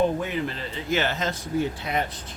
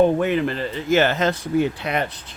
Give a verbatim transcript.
Oh, wait a minute. Yeah, it has to be attached.